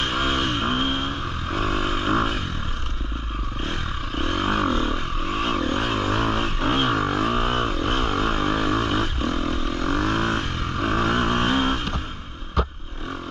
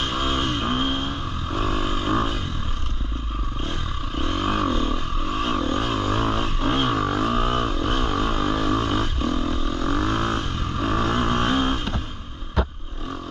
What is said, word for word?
(no speech)